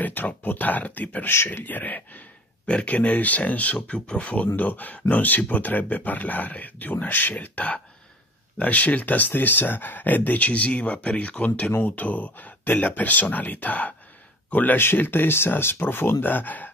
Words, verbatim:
È troppo tardi per scegliere, perché nel senso più profondo non si potrebbe parlare di una scelta. La scelta stessa è decisiva per il contenuto della personalità. Con la scelta essa sprofonda